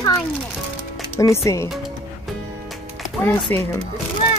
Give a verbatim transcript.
kindness. Let me see. Let me see him.